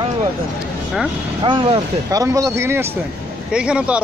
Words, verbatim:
কারণ বাজার থেকে নিয়ে আসছেন এইখানে তো